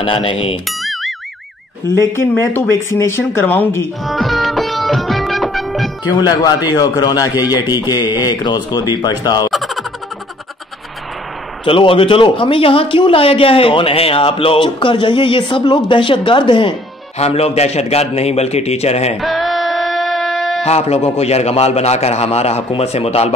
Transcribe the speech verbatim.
नहीं, लेकिन मैं तो वैक्सीनेशन करवाऊंगी। क्यों लगवाती हो कोरोना के ये टीके, एक रोज को दी पछताओ। चलो आगे चलो। हमें यहाँ क्यों लाया गया है? कौन है आप लोग? चुप कर जाइए, ये सब लोग दहशतगर्द हैं। हम लोग दहशतगर्द नहीं बल्कि टीचर हैं। आप लोगों को यरगमाल बनाकर हमारा हुकूमत से मुतालबा